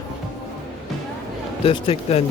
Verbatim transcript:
desteklendi.